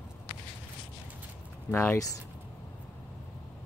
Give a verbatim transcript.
Nice.